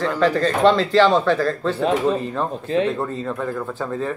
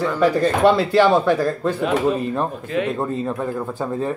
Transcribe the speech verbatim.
Aspetta che qua mettiamo, aspetta che questo esatto. è pecorino, okay. questo è pecorino, aspetta che lo facciamo vedere.